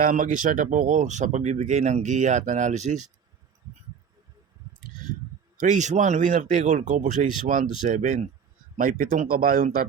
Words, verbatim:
Uh, mag-start na po ako sa pagbibigay ng GIAT analysis. Race one, winner take all, cover race one to seven. May pitong kabayong tat